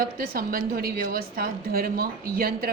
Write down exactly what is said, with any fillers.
રક્ત સંબંધોની વ્યવસ્થા, ધર્મ, યંત્ર